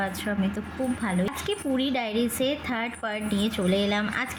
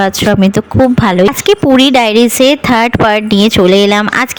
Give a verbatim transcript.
আছো? আমি তো খুব ভালো। আজকে পুরী ডায়েরিজে থার্ড পার্ট নিয়ে চলে এলাম। আজকে